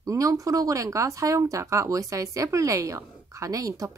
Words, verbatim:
응용 프로그램과 사용자가 오에스아이 세븐 레이어 간의 인터페이스